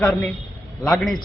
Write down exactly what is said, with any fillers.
પ્રકારની લાગણી